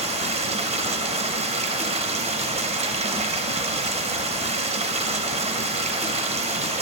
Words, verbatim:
(no speech)